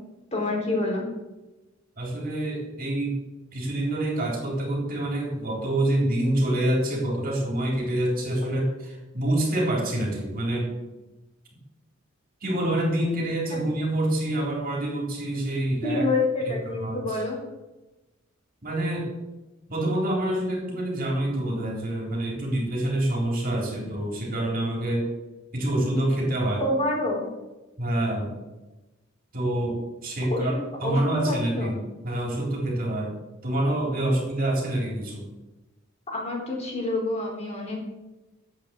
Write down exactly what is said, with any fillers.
তোমার কি হলো? আসলে এই কিছুদিন ধরে এই কাজ করতে করতে মানে কত যে দিন চলে যাচ্ছে, কতটা সময় কেটে যাচ্ছে আসলে বুঝতে পারছি না ঠিক। মানে কি বলবো, মানে দিন কেটে যাচ্ছে, ঘুমিয়ে পড়ছি, আবার পরের দিন উঠছি সেই কি এক হয়েছেটা এক কি একটু কাজ। বলো। মানে প্রথমত আমার আসলে একটুখানি জানোই তো বোধহয় যে মানে একটু ডিপ্রেশনের সমস্যা আছে, তো সে কারণে আমাকে কিছু ওষুধও খেতে হয়। তোমারও? হ্যাঁ। তো সেই কারণ ওষুধ তোমারও ওষুধ আছে খাচ্ছ? নাকি? হ্যাঁ, ওষুধ তো খেতে হয়। তোমারও এই অসুবিধা আছে নাকি কিছু? আমার তো ছিল গো, আমি অনেক